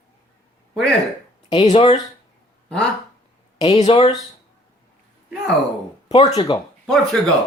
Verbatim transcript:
What is it? Azores? Huh? Azores? No. Portugal. Portugal.